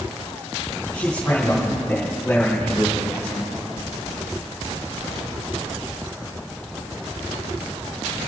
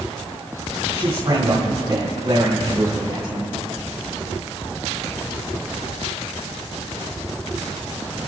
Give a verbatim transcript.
She sprang up in bed, glaring furiously at him.